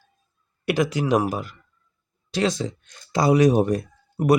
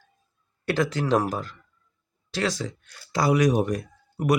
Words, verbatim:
এটা তিন নাম্বার, ঠিক আছে? তাহলেই হবে।